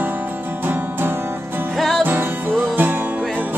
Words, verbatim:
have a footprint